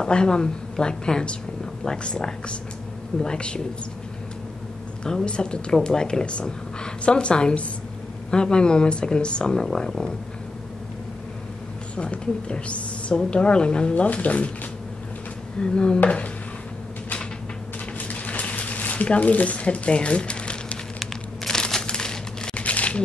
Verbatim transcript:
I have on black pants right now, black slacks, black shoes. I always have to throw black in it somehow. Sometimes I have my moments like in the summer where I won't. So I think they're so darling. I love them. And um, he got me this headband.